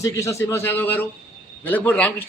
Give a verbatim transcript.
శ్రీకృష్ణ శ్రీనివాస్ యాదవ్ గారు, వెలగపూడి రామకృష్ణ